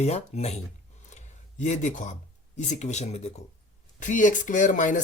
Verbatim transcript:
या नहीं। ये देखो आप इस इक्वेशन में देखो थ्री एक्स स्क्वायर माइनस